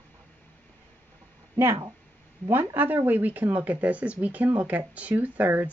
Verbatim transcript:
Now, one other way we can look at this is we can look at two thirds